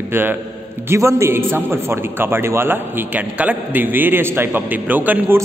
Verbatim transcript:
The, given the example for the kabadi wala, he can collect the various type of the broken goods